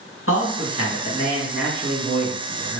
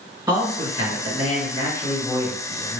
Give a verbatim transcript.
All food types that man naturally avoids.